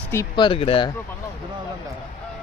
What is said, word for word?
ஸ்டீப்பா இருக்குடா.